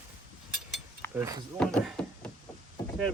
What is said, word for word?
versus the one.